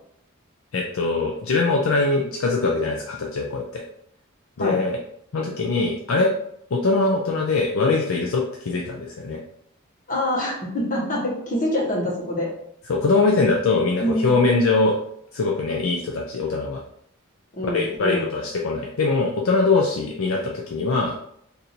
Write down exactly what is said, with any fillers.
えっと、自分も大人に近づくわけじゃないですか、二十歳を超えて。はい。で、その時に、あれ、大人は大人で悪い人いるぞって気づいたんですよね。ああ、気づいちゃったんだ、そこで。そう、子供目線だとみんなこう表うん、面上、すごくね、いい人たち、大人は。悪い、うん、うん。悪いことはしてこない。でも、大人同士になった時には、